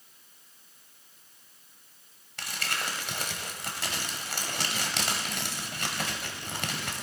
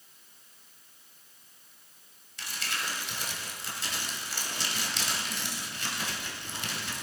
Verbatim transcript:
(no speech)